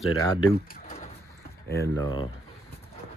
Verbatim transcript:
that I do. And uh,